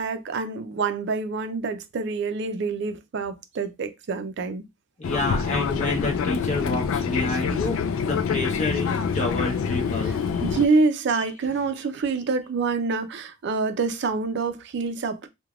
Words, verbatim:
back and one by one, that's the really relief of that exam time. Yeah, and when the teacher walks behind you, the pressure is double triple. Yes, I can also feel that one. Uh, uh, the sound of heels up